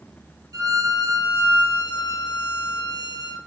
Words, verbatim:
(no speech)